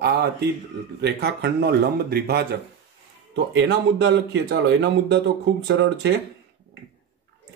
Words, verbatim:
आ હતી રેખાખંડનો લંબ દ્વિભાજક। તો એના મુદ્દા લખીએ। ચાલો, એના મુદ્દા તો ખૂબ સરળ છે।